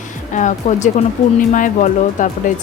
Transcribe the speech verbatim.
যে কোনো পূর্ণিমায় বলো, তারপরে